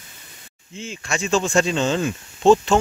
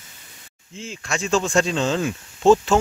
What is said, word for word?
이 가지더부사리는 보통